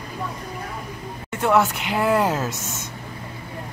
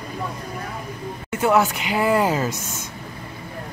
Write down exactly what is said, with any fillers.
Little ass cares.